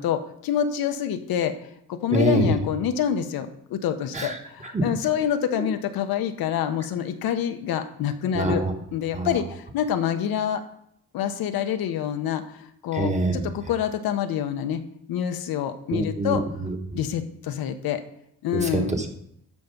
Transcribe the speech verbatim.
と気持ちよすぎてこうポメラニアンこう寝ちゃうんですよ、うとうとして。うん、そういうのとか見ると可愛いからもうその怒りがなくなるんで、やっぱりなんか紛らわせられるようなこうちょっと心温まるようなねニュースを見るとリセットされて、うリセットん、し